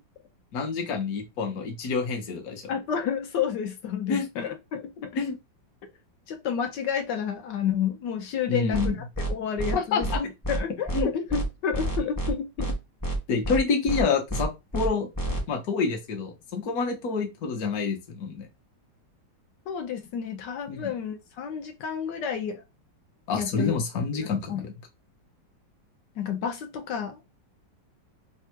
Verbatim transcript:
何時間にいっぽんのいち両編成とかでしょ。あ、そうです、そうです。ちょっと間違えたら、あの、もう終電なくなって終わるやつですね。で、距離的にはだって札幌、まあ遠いですけど、そこまで遠いってことじゃないですもんね。そうですね、多うん。分さんじかんぐらいやあ、やっそれでもてる。さんじかんかかるんか。なんかバスとか